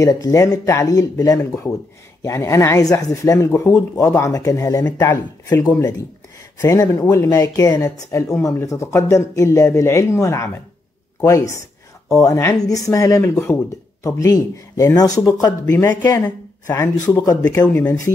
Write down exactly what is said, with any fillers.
لام التعليل بلام الجحود. يعني أنا عايز أحذف لام الجحود وأضع مكانها لام التعليل في الجملة دي. فهنا بنقول ما كانت الأمم لتتقدم إلا بالعلم والعمل. كويس. اه أنا عندي دي اسمها لام الجحود. طب ليه؟ لأنها سبقت بما كان، فعندي سبقت بكون منفي